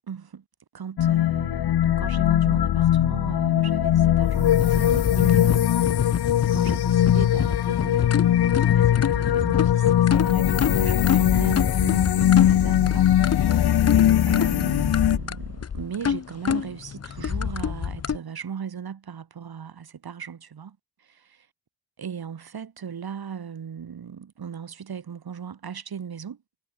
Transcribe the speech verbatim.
Mmh mh. Quand, heu, donc quand j'ai vendu mon appartement, heu, j'avais cet argent de côté, mais il n'y était pas. Quand j'ai décidé d'arrêter, heu, de travailler pour élever mon fils, c'est vrai que je gagnais, heu, une réserve bancaire. Hem, mais j'ai quand même réussi toujours à être vachement raisonnable par rapport à à cet argent, tu vois? Et en fait, là, hem, on a ensuite avec mon conjoint acheté une maison.